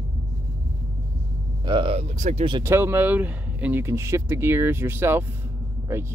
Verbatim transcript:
Uh, looks like there's a tow mode, and you can shift the gears yourself right here.